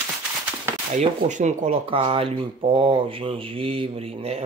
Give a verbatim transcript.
Aí eu costumo colocar alho em pó, gengibre, né?